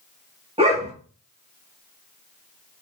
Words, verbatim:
(no speech)